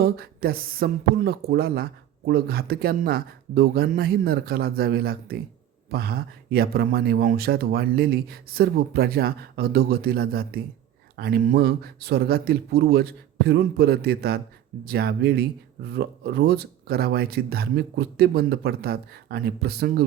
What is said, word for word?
मग त्या संपूर्ण कुळाला, कुळघातक्यांना दोघांनाही नरकाला जावे लागते. पहा, याप्रमाणे वंशात वाढलेली सर्व प्रजा अधोगतीला जाते आणि मग स्वर्गातील पूर्वज फिरून परत येतात. ज्यावेळी रो रोज करावयाची धार्मिक कृत्ये बंद पडतात आणि प्रसंग